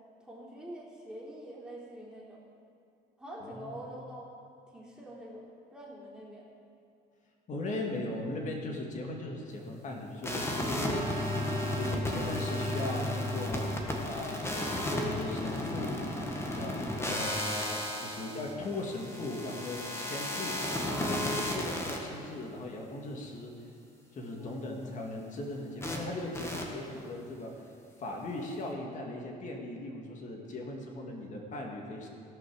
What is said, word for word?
同居一些协议，类似于那种，好像整个欧洲都挺适用这种，不知道你们那边？我们那边没有，我们那边就是结婚就是结婚，伴侣就是结婚是需要通过呃，就是要通过神父，然后签字，然后也要公证师，就是等等才能真正的结婚。它这个结婚是和这个法律效应带来一些便利，例如说是结婚之后呢，你的伴侣可以